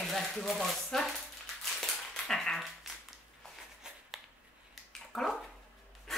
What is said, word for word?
cattivo posto. Eccolo.